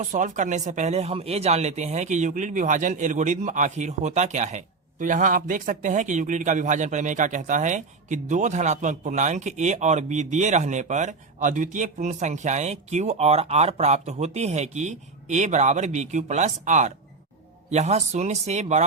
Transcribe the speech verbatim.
Solve करने से पहले हम ये जान लेते हैं कि यूक्लिड विभाजन एल्गोरिथम आखिर होता क्या है। तो यहाँ आप देख सकते हैं कि यूक्लिड का विभाजन प्रमेय क्या कहता है कि दो धनात्मक पूर्णांक a और b दिए रहने पर अद्वितीय पूर्ण संख्याएं q और r प्राप्त होती है कि a बराबर बी क्यू प्लस आर। यहाँ शून्य से बड़ा